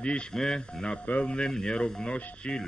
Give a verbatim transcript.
Wpadliśmy na pełnym nierówności